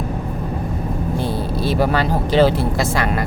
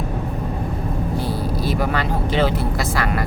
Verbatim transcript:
นี่อีกประมาณหกกิโลถึงกระสังนะ